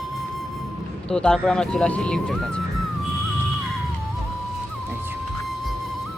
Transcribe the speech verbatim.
তো তারপর আমরা চলে আসি লিফটের কাছে।